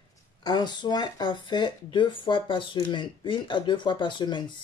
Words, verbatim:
En soins à faire deux fois par semaine, une à deux fois par semaine.